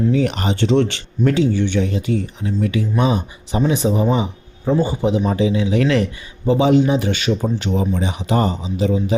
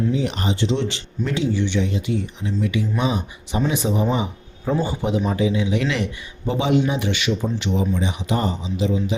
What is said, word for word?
ની આજરોજ મિટિંગ યોજાઈ હતી અને મિટિંગમાં સામાન્ય સભામાં પ્રમુખ પદ માટેને લઈને બબાલના દ્રશ્યો પણ જોવા મળ્યા હતા. અંદરો અંદર